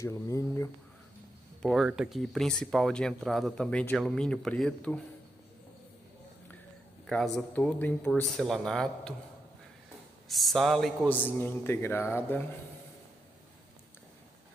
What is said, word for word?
de alumínio. Porta aqui principal de entrada também de alumínio preto. Casa toda em porcelanato. Sala e cozinha integrada.